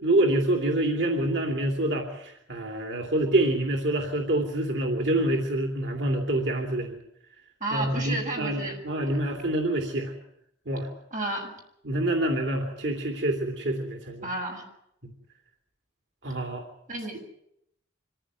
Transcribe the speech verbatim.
如果你说，比如说一篇文章里面说到，呃，或者电影里面说到喝豆汁什么的，我就认为是南方的豆浆之类的。啊，不是，他不是。啊，你们还分得那么细啊？哇。啊。那那那没办法，确确确实确实没参加。啊。啊。那你。